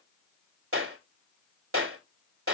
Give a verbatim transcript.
(no speech)